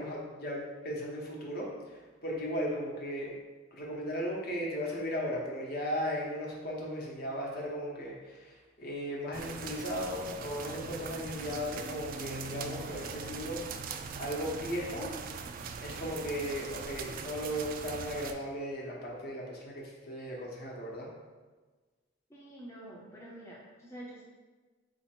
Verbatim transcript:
ya pensando en futuro, porque igual como que recomendar algo que te va a servir ahora, pero ya en unos cuantos meses ya va a estar como que eh, más utilizado, o en unos cuantos años ya va a ser como que, digamos, por ejemplo, algo viejo, es como que, ok, no es tan agradable de la parte de la persona que te esté aconsejando, ¿verdad? Sí, no, pero mira, tú sabes, yo